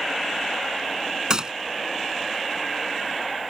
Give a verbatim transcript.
(no speech)